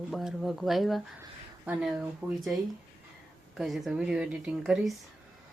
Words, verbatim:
બાર વાગવા આવ્યા અને હું સુઈ જઈ કે જે તો વિડીયો એડિટિંગ કરીશ